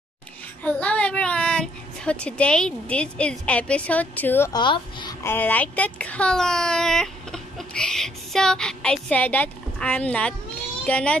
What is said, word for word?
Hello everyone! So today this is episode two of I Like That Color. So I said that I'm not gonna